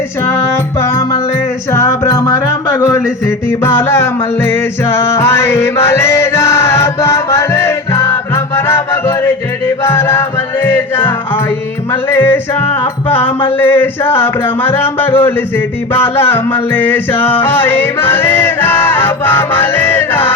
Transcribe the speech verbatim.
మల్లేశ భ్రమరంబ గోలి city బాల మల్లేశ మల్లేశ మల్లేశ భ్రమరంబ గోలి city బాల మల్లేశ ఆయి మల్లేశ అప్ప మల్లేశ భ్రమరంబ గోలి city బాల మల్లేశ ఆయి మల్లేశ అప్ప మల్లేశ